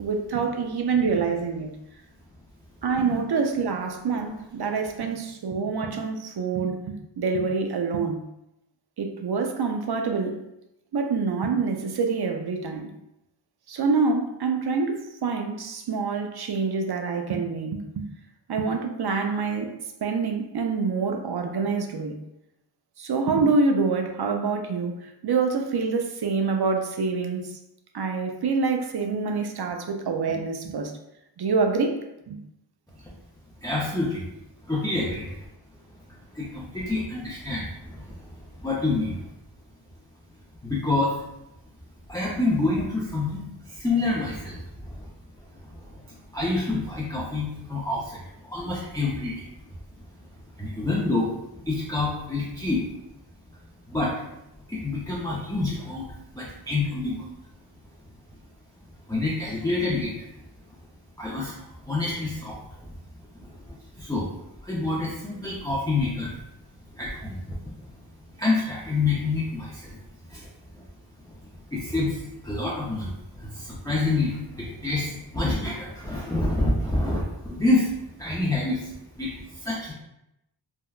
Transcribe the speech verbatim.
without even realizing it. I noticed last month that I spent so much on food delivery alone. It was comfortable, but not necessary every time. So now I'm trying to find small changes that I can make. I want to plan my spending in a more organized way. So, how do you do it? How about you? Do you also feel the same about savings? I feel like saving money starts with awareness first. Do you agree? Absolutely. Totally agree. I completely understand what you mean because I have been going through something similar myself. I used to buy coffee from outside almost every day, and even though each cup felt cheap, but it became a huge amount by the end of the month. When I calculated it, I was honestly shocked. So I bought a simple coffee maker at home and started making it myself. It saves a lot of money and surprisingly it tastes much better. These tiny habits make such